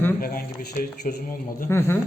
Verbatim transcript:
Hı. Herhangi bir şey çözüm olmadı. Hı hı.